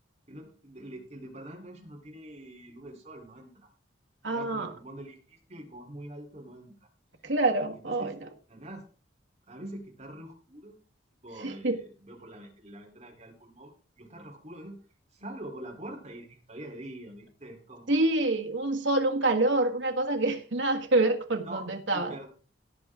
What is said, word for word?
Que no- el, el departamento de ellos no tiene luz de sol, no entra. Está como en Ah, el fondo del edificio y como es muy alto, no entra. claro, oh, Entonces, no. acá, a veces que está re oscuro, tipo, Sí. eh, veo por la, ve- la ventana que da al pulmón, y está re oscuro, ¿no? Salgo por la puerta y, y todavía es de día, ¿viste? Es como, Sí, un sol, un calor, una cosa que nada que ver con donde no, y estabas. per-